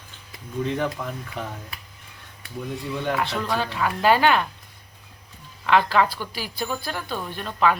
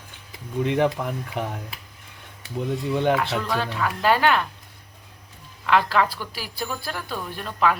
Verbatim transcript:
বুড়িরা পান খায় বলেছি বলে আর আসল কথা ঠান্ডায় না আর কাজ করতে ইচ্ছে করছে না তো ওই জন্য পান